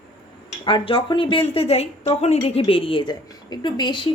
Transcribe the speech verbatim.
আর যখনই বেলতে যাই তখনই দেখি বেরিয়ে যায়। একটু বেশি